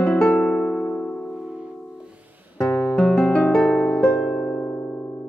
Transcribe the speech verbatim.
(no speech)